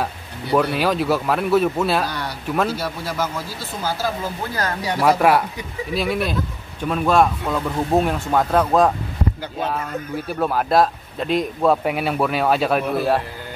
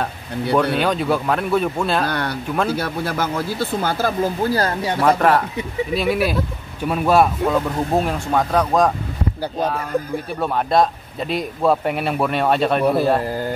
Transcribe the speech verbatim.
Kan gitu. Borneo juga kemarin gue juga punya. Nah, cuman tinggal punya Bang Oji itu Sumatera belum punya. Ini ada Sumatera. Ini yang ini. Cuman gue kalau berhubung yang Sumatera gue yang duitnya belum ada. Jadi gue pengen yang Borneo aja kali dulu ya.